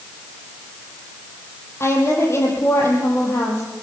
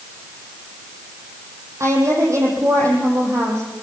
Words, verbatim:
I am living in a poor and humble house.